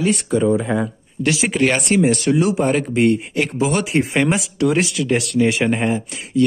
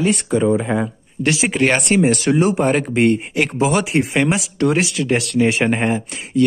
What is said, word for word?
चालीस करोड़ है। डिस्ट्रिक्ट रियासी में सुल्लू पार्क भी एक बहुत ही फेमस टूरिस्ट डेस्टिनेशन है। ये